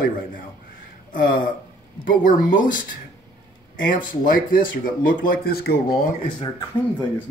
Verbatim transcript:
right now. Uh, but where most amps like this or that look like this go wrong is their clean thing is